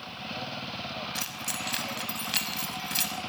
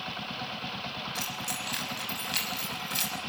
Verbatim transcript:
(no speech)